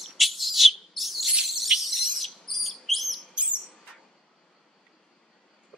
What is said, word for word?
(no speech)